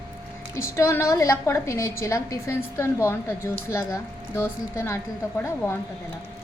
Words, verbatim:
ఇష్టం ఉన్న వాళ్ళు ఇలా కూడా తినేయచ్చు. ఇలా టిఫిన్స్తో బాగుంటుంది, జ్యూస్ లాగా దోశలతో వాటితో కూడా బాగుంటుంది ఇలా.